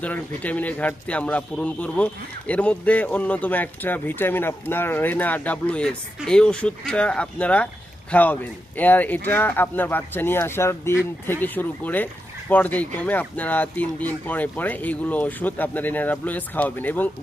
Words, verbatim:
ধরনের ভিটামিনের ঘাটতি আমরা পূরণ করব। এর মধ্যে অন্যতম একটা ভিটামিন আপনার রেনা ডাব্লিউ এস, এই ওষুধটা আপনারা খাওয়াবেন। আর এটা আপনার বাচ্চা নিয়ে আসার দিন থেকে শুরু করে পর্যায়ক্রমে আপনারা তিন দিন পরে পরে এইগুলো ওষুধ আপনার রেনা ডাব্লিউ এস খাওয়াবেন। এবং